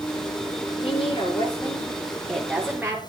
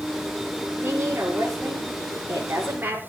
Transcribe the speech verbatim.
Meaning or with it, it doesn't matter.